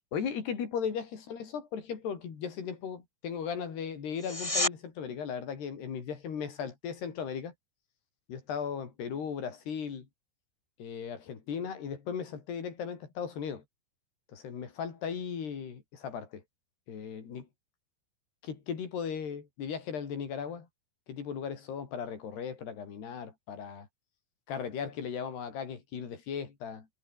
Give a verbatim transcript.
Oye, ¿y qué tipo de viajes son esos? Por ejemplo, porque yo hace tiempo tengo ganas de, de ir a algún país de Centroamérica. La verdad que en, en mis viajes me salté Centroamérica. Yo he estado en Perú, Brasil, eh, Argentina y después me salté directamente a Estados Unidos. Entonces me falta ahí esa parte. Eh, ni- ¿qué, qué tipo de, de viaje era el de Nicaragua? ¿Qué tipo de lugares son para recorrer, para caminar, para carretear, que le llamamos acá, que es que ir de fiesta?